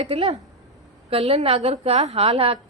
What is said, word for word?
ಗೊತ್ತಿಲ್ಲ. ಕಲ್ಲನ್ ನಾಗರಕ ಹಾಲು ಹಾಕಿ